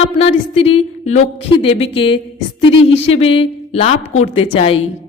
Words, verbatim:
আপনার স্ত্রী লক্ষ্মী দেবীকে স্ত্রী হিসেবে লাভ করতে চাই।